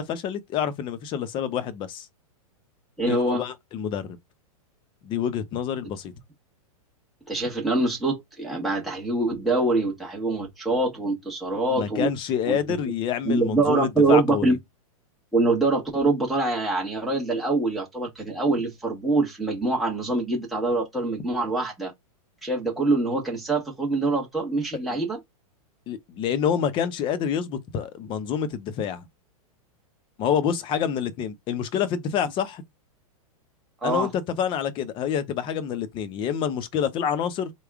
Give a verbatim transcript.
فشلت اعرف ان مفيش الا سبب واحد بس. ايه ايه هو هو؟ بقى؟ المدرب. دي وجهة نظري البسيطة. انت شايف ان ارن سلوت يعني بعد تحقيقه الدوري وتحقيقه ماتشات ما وانتصارات و... كانش و... قادر يعمل وإنه في دوري منظومة ابطال دفاع اوروبا في قوية. وانه في دوري ابطال اوروبا طالع، يعني يا راجل ده الاول، يعتبر كان الاول ليفربول في المجموعه، النظام الجديد بتاع دوري ابطال المجموعه الواحده. شايف ده كله ان هو كان السبب في الخروج من دوري الابطال مش اللعيبه. لان هو ما كانش قادر يظبط منظومة الدفاع. ما هو بص، حاجة من الاتنين، المشكلة في الدفاع صح؟ انا وانت اه اتفقنا على كده، هي هتبقى حاجة من الاتنين، يا اما المشكلة في العناصر